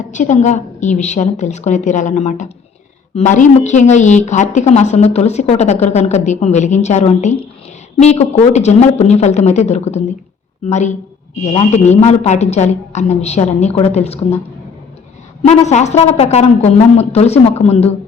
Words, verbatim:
ఖచ్చితంగా ఈ విషయాలను తెలుసుకొని తీరాలన్నమాట. మరీ ముఖ్యంగా ఈ కార్తీక మాసంలో తులసి కోట దగ్గర కనుక దీపం వెలిగించారు అంటే మీకు కోటి జన్మల పుణ్య ఫలితం అయితే దొరుకుతుంది. మరి ఎలాంటి నియమాలు పాటించాలి అన్న విషయాలన్నీ కూడా తెలుసుకుందాం. మన శాస్త్రాల ప్రకారం గుమ్మం తులసి మొక్క ముందు